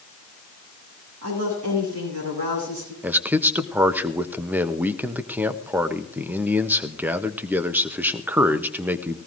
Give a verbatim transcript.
I love anything that arouses the... As Kit's departure with the men weakened the camp party, the Indians had gathered together sufficient courage to make a